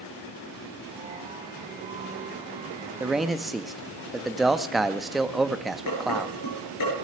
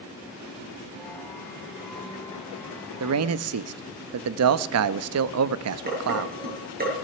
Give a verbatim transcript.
The rain had ceased, but the dull sky was still overcast with fog.